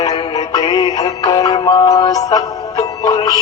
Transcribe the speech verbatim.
देह कर्मा सत्पुरुष